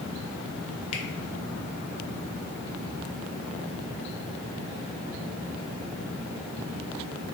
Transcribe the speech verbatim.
(no speech)